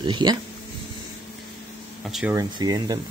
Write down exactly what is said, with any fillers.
hier. Als je erin zie je